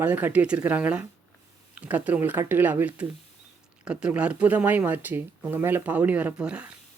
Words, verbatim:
மனதை கட்டி வச்சுருக்கிறாங்களா? கர்த்தர் உங்கள் கட்டுகளை அவிழ்த்து கர்த்தர் உங்களை அற்புதமாய் மாற்றி உங்கள் மேலே பவுனி வரப்போகிறார்.